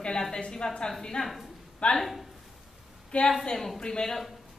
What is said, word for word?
que la tesis va hasta el final, ¿vale? ¿Qué hacemos? Primero